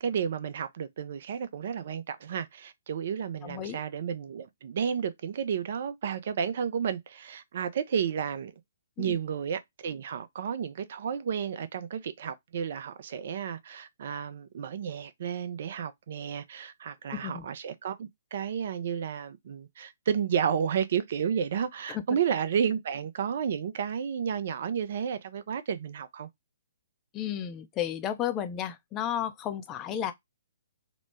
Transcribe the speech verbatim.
cái điều mà mình học được từ người khác nó cũng rất là quan trọng ha. Chủ yếu là mình Đồng làm ý. sao để mình, ờ, mình đem được những cái điều đó vào cho bản thân của mình. À, thế thì là Ừm. nhiều người á, thì họ có những cái thói quen ở trong cái việc học như là họ sẽ, a, à, mở nhạc lên để học nè, hoặc là họ sẽ có cái, a, như là, ừm, tinh dầu hay kiểu kiểu vậy đó. Hông biết là riêng bạn có những cái nho nhỏ như thế ở trong cái quá trình mình học không? Ừm, thì đối với mình nha, nó không phải là